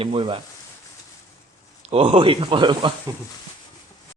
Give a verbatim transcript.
มวยบาทโอ้ยเปิดมา